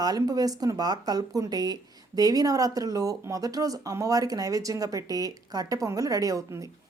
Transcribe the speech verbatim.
తాలింపు వేసుకుని బాగా కలుపుకుంటే దేవీ నవరాత్రుల్లో మొదటి రోజు అమ్మవారికి నైవేద్యంగా పెట్టి కట్టె పొంగల్ రెడీ అవుతుంది.